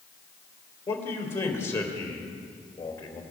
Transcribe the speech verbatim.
"What do you think?" said he, walking